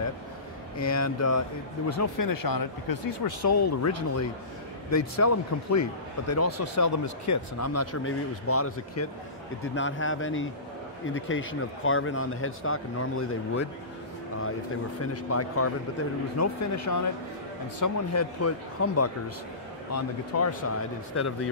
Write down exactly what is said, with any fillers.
And uh, it, there was no finish on it because these were sold originally. They'd sell them complete, but they'd also sell them as kits. And I'm not sure, maybe it was bought as a kit. It did not have any indication of carbon on the headstock, and normally they would uh, if they were finished by carbon, but there was no finish on it. And someone had put humbuckers on the guitar side instead of the